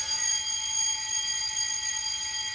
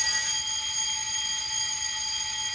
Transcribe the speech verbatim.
(no speech)